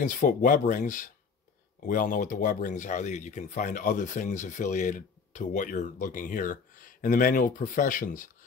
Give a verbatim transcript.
six foot web rings. We all know what the web rings are. You can find other things affiliated to what you're looking here. And the manual of professions.